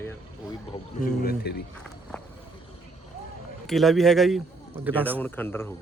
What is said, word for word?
ਉਹ ਵੀ ਬਹੁਤ ਮਸ਼ਹੂਰ ਇੱਥੇ ਦੀ। ਕਿਲਾ ਵੀ ਹੈਗਾ ਜੀ ਅੱਗੇ ਤਾਂ ਹੁਣ ਖੰਡਰ ਹੋ